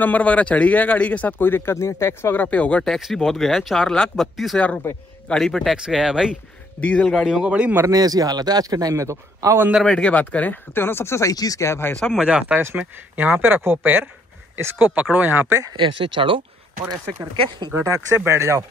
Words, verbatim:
Number वगैरह चढ़ी गया गाड़ी के साथ, कोई दिक्कत नहीं है। टैक्स वगैरह पे होगा, टैक्स भी बहुत गया है, चार लाख बत्तीस हजार रुपए गाड़ी पे टैक्स गया है भाई। डीजल गाड़ियों को बड़ी मरने जैसी हालत है आज के टाइम में। तो आओ अंदर बैठ के बात करें तो ना, सबसे सही चीज़ क्या है भाई साहब, मज़ा आता है इसमें। यहाँ पे रखो पैर, इसको पकड़ो, यहाँ पे ऐसे चढ़ो और ऐसे करके गटक से बैठ जाओ।